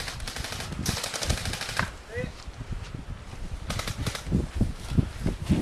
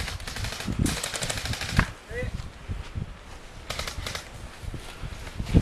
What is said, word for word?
(no speech)